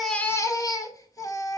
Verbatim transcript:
(no speech)